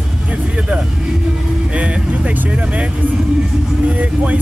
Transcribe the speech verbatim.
de vida é, de Teixeira Mendes, e com isso